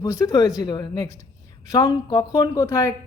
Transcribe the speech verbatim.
উপস্থিত হয়েছিল। Next, song কখন কোথায়